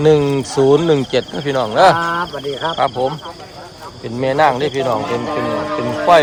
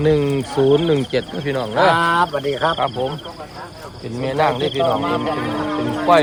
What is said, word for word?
หนึ่งศูนย์หนึ่งเจ็ดนะพี่น้องนะครับสวัสดีครับครับผมเป็นแม่นางนี่พี่น้องเป็นเป็นเป็นควาย